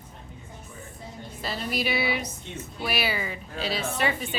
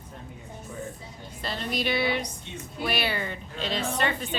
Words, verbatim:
Centimeters squared. It is surface